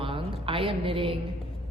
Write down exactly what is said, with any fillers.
I am knitting